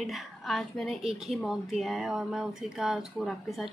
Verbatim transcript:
आज मैंने एक ही मॉक दिया है और मैं उसी का स्कोर आपके साथ